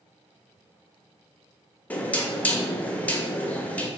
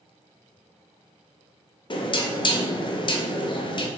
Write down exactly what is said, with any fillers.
(no speech)